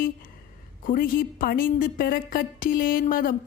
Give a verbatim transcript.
குறுகி பணிந்து பெற கற்றிலேன் மதம்